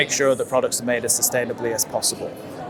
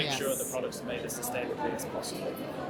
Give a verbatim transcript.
Make sure that products are made as sustainably as possible.